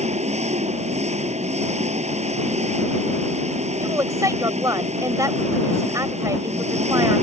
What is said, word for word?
It will excite your blood, and that will produce an appetite which would require